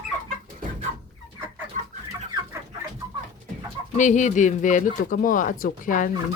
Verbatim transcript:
มีฮีดีมเวลุตุกะโมอจุกยัน